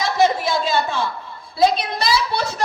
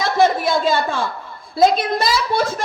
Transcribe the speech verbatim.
कर दिया गया था। लेकिन मैं पूछता